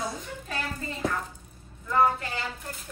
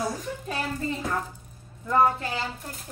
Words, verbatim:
đủ sức cho em đi học, lo cho em cái